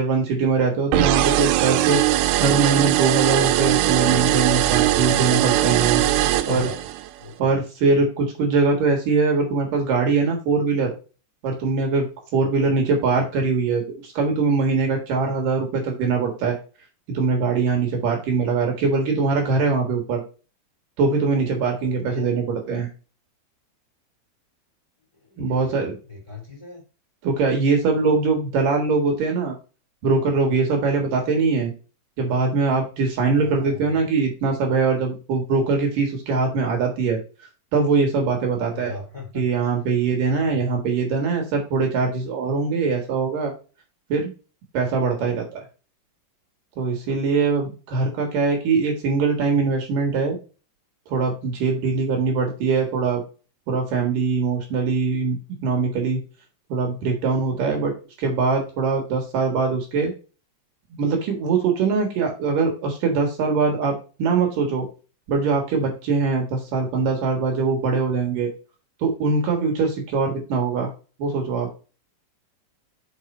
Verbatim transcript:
One city में रहते हो तो यहाँ पे कुछ पैसे हर महीने दो हज़ार रुपये देने पड़ते हैं। और और फिर कुछ कुछ जगह तो ऐसी है, अगर तुम्हारे पास गाड़ी है ना फोर व्हीलर, पर तुमने अगर फोर व्हीलर नीचे पार्क करी हुई है तो उसका भी तुम्हें महीने का चार हजार रुपये तक देना पड़ता है कि तुमने गाड़ी यहाँ नीचे पार्किंग में लगा रखी है, बल्कि तुम्हारा घर है वहाँ पे ऊपर तो भी तुम्हें नीचे पार्किंग के पैसे देने पड़ते हैं। बहुत सारे। बेकार चीज है। तो क्या ये सब लोग जो दलाल लोग होते हैं ना, ब्रोकर लोग, ये सब पहले बताते नहीं है। जब बाद में आप फाइनल कर देते हो ना कि इतना सब है, और जब वो ब्रोकर की फीस उसके हाथ में आ जाती है तब वो ये सब बातें बताता है हाँ। कि यहाँ पे ये देना है, यहाँ पे ये देना है, सर थोड़े चार्जेस और होंगे, ऐसा होगा। फिर पैसा बढ़ता ही रहता है। तो इसीलिए घर का क्या है कि एक सिंगल टाइम इन्वेस्टमेंट है। थोड़ा जेब ढीली करनी पड़ती है, थोड़ा पूरा फैमिली इमोशनली इकोनॉमिकली थोड़ा ब्रेक डाउन होता है, बट उसके बाद थोड़ा दस साल बाद उसके, मतलब कि वो सोचो ना कि आ- अगर उसके दस साल बाद आप ना मत सोचो, बट जो आपके बच्चे हैं दस साल पंद्रह साल बाद जब वो बड़े हो जाएंगे तो उनका फ्यूचर सिक्योर कितना होगा, वो सोचो आप।